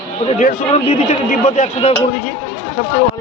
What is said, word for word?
ওটা দেড়শো গ্রাম দিয়ে দিচ্ছে, ডিব্বাতে একশো টাকা করে দিচ্ছি, সব থেকে ভালো।